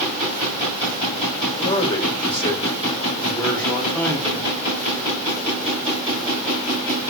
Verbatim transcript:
Where are they? He said, where's your time?